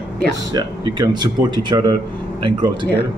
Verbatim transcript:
Yeah. yeah. You can support each other and grow together. Yeah.